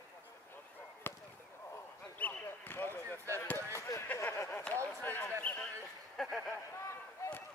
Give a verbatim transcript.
Left footed.